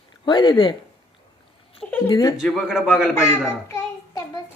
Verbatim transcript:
होय दीदी दीदी जिबाकडे बघायला पाहिजे जरा